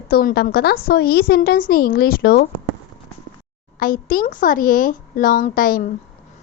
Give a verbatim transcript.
చెప్తూ ఉంటాం కదా. సో ఈ సెంటెన్స్ని ఇంగ్లీష్లో I think for a long time.